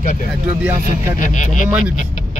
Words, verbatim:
I do be Africa them. So money.